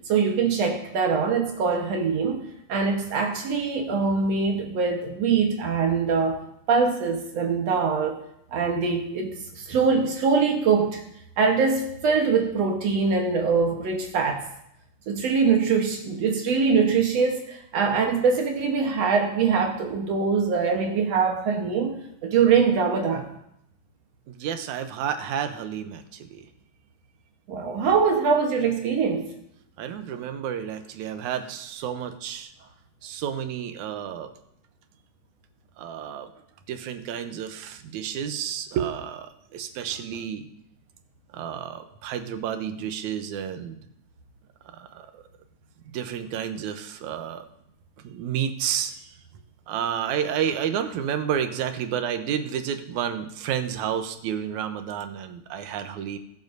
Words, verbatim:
So you can check that out. It's called Halim, and it's actually uh, made with wheat and uh, pulses and dal, and they it's slowly slowly cooked, and it is filled with protein and uh, rich fats. So it's really nutritious. It's really nutritious, uh, and specifically we had we have th- those. Uh, I mean, we have Halim during Ramadan. Yes, I've ha- had Halim actually. Wow, how was how was your experience? I don't remember it actually. I've had so much, so many uh, uh, different kinds of dishes, uh, especially uh, Hyderabadi dishes and different kinds of uh, meats. Uh, I, I, I don't remember exactly, but I did visit one friend's house during Ramadan and I had Halim.